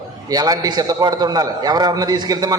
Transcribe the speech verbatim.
ఎలాంటి సిద్ధపడుతుండాలి. ఎవరెవరిని తీసుకెళ్తే మనం